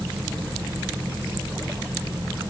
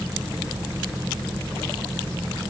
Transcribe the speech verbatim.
(no speech)